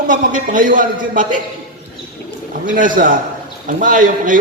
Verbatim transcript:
Kung pakai pangayuan ng batik, ang minasa, ang maayong pangayuan.